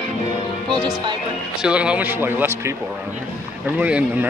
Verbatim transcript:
We'll just vibrate. See, look at how much like less people around here. Everybody in America.